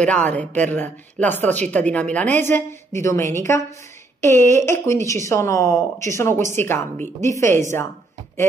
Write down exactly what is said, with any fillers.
per la stracittadina milanese di domenica, e, e quindi ci sono, ci sono questi cambi. Difesa, eh,